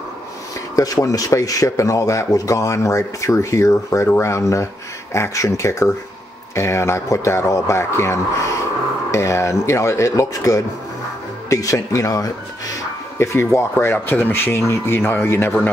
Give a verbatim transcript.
This one, the spaceship and all that was gone right through here, right around the action kicker. And I put that all back in. And, you know, it, it looks good. Decent, you know. If you walk right up to the machine, you, you know, you never know.